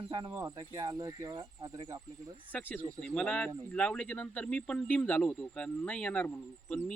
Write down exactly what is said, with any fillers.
अनुभव होता की आलं किंवा अद्रक आपल्याकडे सक्सेस होत नाही. मला लावल्याच्या नंतर मी पण डीम झालो होतो का नाही येणार म्हणून, पण मी